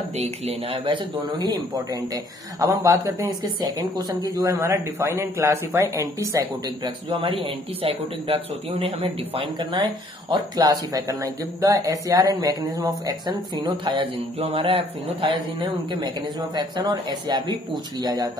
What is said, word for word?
देख लेना है। वैसे दोनों ही इंपॉर्टेंट है। अब हम बात करते हैं इसके सेकंड क्वेश्चन की, जो है हमारा define and classify anti psychotic drugs. जो हमारी एंटी साइकोटिक ड्रग्स होती है उन्हें हमें डिफाइन करना है और क्लासिफाई करना है। Give the SAR and mechanism of action फिनोथायाजिन। जो हमारा फिनोथायाजिन है उनके मैकेनिज्म ऑफ एक्शन और एसएआर भी पूछ लिया जाता है।